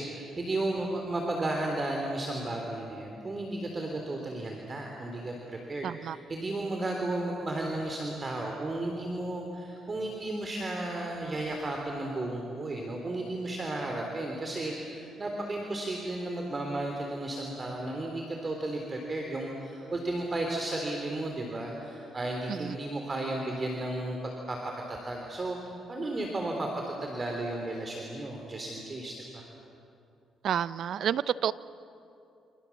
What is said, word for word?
hindi mo ma mapaghahandaan ang isang bagay na yan kung hindi ka talaga totally handa, kung hindi ka prepared. Tama. Hindi mo magagawang magmahal ng isang tao kung hindi mo kung hindi mo siya yayakapin ng buong buo, eh, 'no, kung hindi mo siya haharapin. Kasi napaka-imposible na magmamahal ka ng isang tao nang hindi ka totally prepared. Yung ultimo kahit sa sarili mo, 'di ba, ah, hindi Mm. hindi mo kayang bigyan ng pagpapakatatag. So, paano niyo pa mapapatatag lalo yung relasyon niyo, just in case, 'di ba? Tama. Alam mo totoo